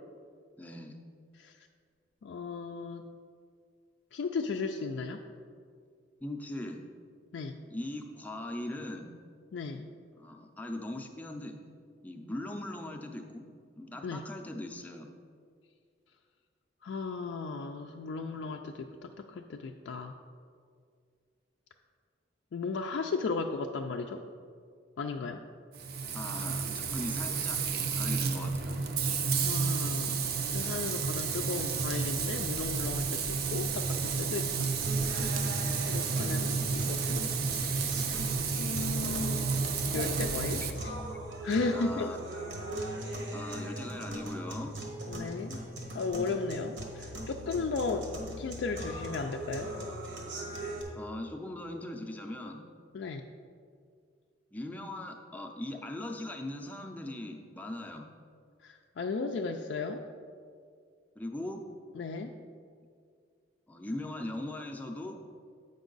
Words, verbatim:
네. 어, 힌트 주실 수 있나요? 힌트. 네. 이 과일은, 네. 아, 아, 이거 너무 쉽긴 한데, 이 물렁물렁할 때도 있고, 좀 네. 딱딱할 때도 있어요. 아, 물렁물렁할 때도 있고 딱딱할 때도 있다. 뭔가 핫이 들어갈 것 같단 말이죠? 아닌가요? 아, 접근이 살짝 다르게 된 것 같아요. 아, 세상에서 가장 뜨거운 과일인데 물렁물렁할 때도 있고 딱딱할 때도 있다. 그렇다면 이것은 열대 과일? 아, 아, 열대과일 아니고요. 네. 아, 어렵네요. 조금 더 힌트를 주시면 안 될까요? 어, 조금 더 힌트를 드리자면, 네. 유명한, 어, 이 알러지가 있는 사람들이 많아요. 알러지가 있어요? 그리고, 네. 어, 유명한 영화에서도